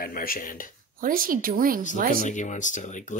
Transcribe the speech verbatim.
Marchand. What is he doing? He's Why looking is he... like he wants to like